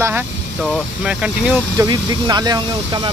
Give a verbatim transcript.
सकता है। तो मैं कंटिन्यू जो भी बिग नाले होंगे उसका मैं